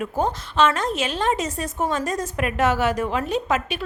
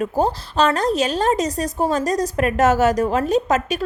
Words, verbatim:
இருக்கும். ஆனால் எல்லா டிசீஸ்க்கும் வந்து இது ஸ்ப்ரெட் ஆகாது. Only particular